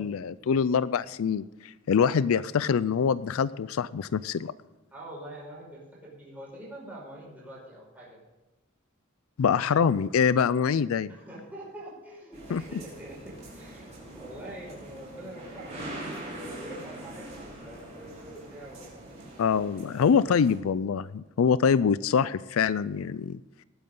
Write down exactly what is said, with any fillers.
ال طول الأربع سنين، الواحد بيفتخر إن هو ابن خالته وصاحبه في نفس الوقت. آه والله يعني الواحد بيفتخر بيه، هو تقريبًا بقى معيد دلوقتي أو حاجة. بقى حرامي، آآ بقى معيد أيوه. والله يعني ربنا يوفقه ويكبر معاك في الشغل بتاعه. آه والله، هو طيب والله، هو طيب ويتصاحب فعلًا يعني